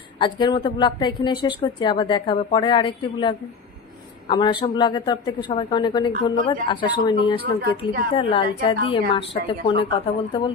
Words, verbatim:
আজকের মতো ব্লগটা এখানে শেষ করছি, আবার দেখা হবে পরের আরেকটি ব্লগে। আমার আসাম ব্লগের তরফ থেকে সবাইকে অনেক অনেক ধন্যবাদ। আসার সময় নিয়ে আসলাম কেতলি পিঠা লাল চা দিয়ে, মার সাথে ফোনে কথা বলতে বলতে